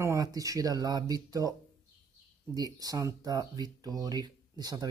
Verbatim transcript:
Aromatica dall'abito di Santa Vittoria, di Santa